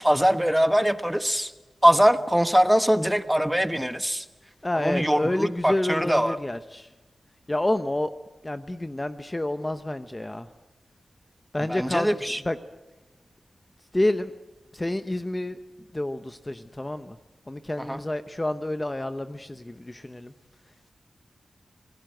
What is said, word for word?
Pazar beraber yaparız. Pazar konserden sonra direkt arabaya bineriz. Ha, Onun evet, yorgunluk faktörü de var. Gerçi. Ya oğlum o yani bir günden bir şey olmaz bence ya. Bence, bence kalk, de bir şey. Bak diyelim senin İzmir'de oldu stajın, tamam mı? Onu kendimiz şu anda öyle ayarlamışız gibi düşünelim.